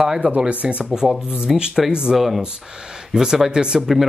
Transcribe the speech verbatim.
sai da adolescência por volta dos vinte e três anos. E você vai ter seu primeiro